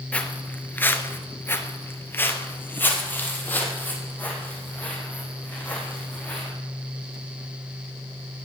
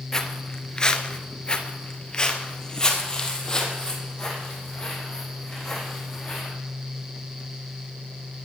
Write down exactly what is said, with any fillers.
(no speech)